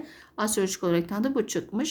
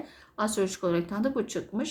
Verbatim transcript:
astrolojik olaraktan da bu çıkmış.